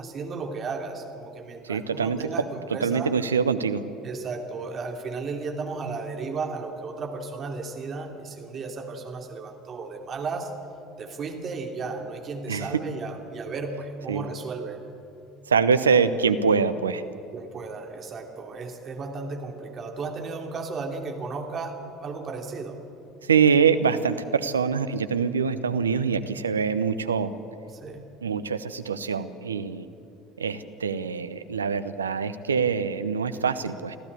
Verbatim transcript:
haciendo lo que hagas, como que Sí, mientras tú no totalmente, tengas tu totalmente empresa, coincido contigo. exacto, al final del día estamos a la deriva a lo que otra persona decida y si un día esa persona se levantó de malas, te fuiste y ya, no hay quien te salve y a, y a ver pues cómo Sí. resuelve. Sálvese quien pueda, pues. Quien pueda, exacto, es, es bastante complicado. ¿Tú has tenido un caso de alguien que conozca algo parecido? Sí, bastantes personas, y yo también vivo en Estados Unidos y aquí se ve mucho, Sí, mucho esa situación. Y este, la verdad es que no es fácil, pues.